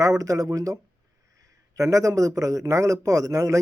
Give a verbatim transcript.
ஆவடுத்தால விழுந்தோம். ரெண்டாயிரத்தி ஐம்பது பிறகு நாங்கள் எப்போது நாங்கள்